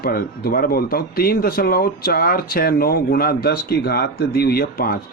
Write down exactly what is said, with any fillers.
पर दोबारा बोलता हूँ, तीन दशमलव चार छः नौ गुणा दस की घात दी हुई है पाँच।